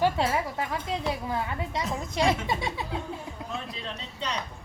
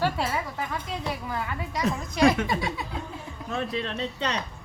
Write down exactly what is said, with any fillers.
có thể là của ta có cái gì mà ăn đấy chả có lúc chơi thôi chỉ là nên chơi